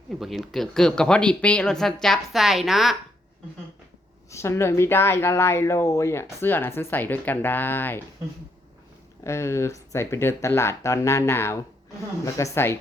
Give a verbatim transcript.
บ่เห็นเกือบเกือบกับพอดีเป๊ะรถฉันจับใส่นะฉันเลยไม่ได้ละลายเลยอ่ะเสื้อนะฉันใส่ด้วยกันได้เออใส่ไปเดินตลาดตอนหน้าหนาวแล้วก็ใส่